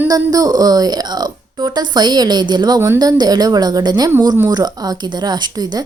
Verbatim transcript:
ಒಂದೊಂದು total five ಎಳೆ ಇದೆಯಲ್ವಾ, ಒಂದೊಂದು ಎಳೆ ಒಳಗಡೆ ಮೂರು ಮೂರು ಹಾಕಿದ್ದಾರೆ, ಅಷ್ಟು ಇದೆ.